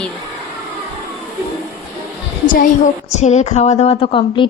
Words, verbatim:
যাই হোক, ছেলের খাওয়া দাওয়া তো কমপ্লিট